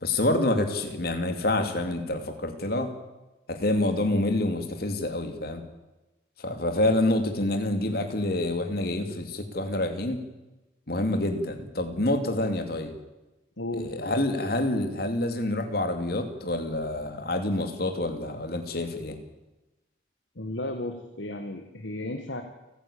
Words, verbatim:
بس برضه ما كانتش يعني ما ينفعش، فاهم؟ انت لو فكرت لها هتلاقي الموضوع ممل ومستفز قوي، فاهم؟ ف- ففعلا نقطة إن إحنا نجيب أكل وإحنا جايين في السكة وإحنا رايحين مهمة جدا. طب نقطة ثانية، طيب إيه، هل هل هل لازم نروح بعربيات ولا عادي مواصلات، ولا ولا أنت شايف إيه؟ والله بص، يعني هي ينفع